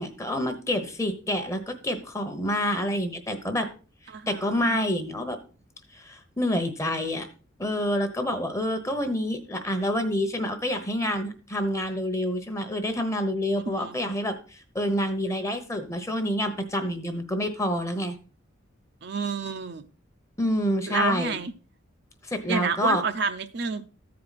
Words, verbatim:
แม่ก็เอามาเก็บสิแกะแล้วก็เก็บของมาอะไรอย่างเงี้ยแต่ก็แบบแต่ก็ไม่อย่างเงี้ยแบบเหนื่อยใจอ่ะเออแล้วก็บอกว่าเออก็วันนี้ละอ่ะแล้ววันนี้ใช่ไหมเอาก็อยากให้งานทำงานเร็วๆใช่ไหมเออได้ทำงานเร็วๆเพราะว่าก็อยากให้แบบเออนางมีรายได้เสริมมาช่วงนี้งานประจำอย่างเดียวมันก็ไม่พอแล้วไงอืมอืมใช่แล้วไงเสร็จเดี๋ยวนะแล้วก็อ้วนขอถามนิดนึง